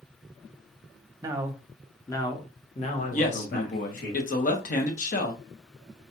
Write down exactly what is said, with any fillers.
Now, now, now I will yes, go back. Yes, my boy. It's a left-handed shell.